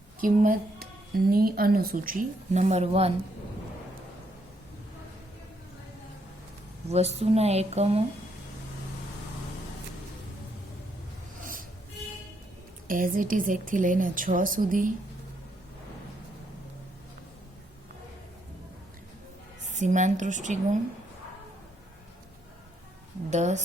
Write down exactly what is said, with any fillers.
કિંમતની અનુસૂચિ number one, વસ્તુના એકમો એઝ ઇટ ઇઝ એકથી લઈને છ સુધી, સીમાંત દૃષ્ટિકોણ દસ